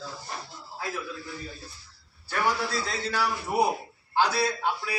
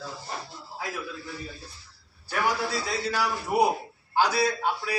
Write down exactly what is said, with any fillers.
આવી જાવ જરા જલ્દી આવી જાવ. જય માતાજી, જય શ્રી રામ. જુઓ આજે આપણે